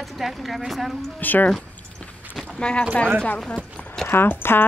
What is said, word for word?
I can grab my saddle. Sure. My half pad and saddle pad. Half pad.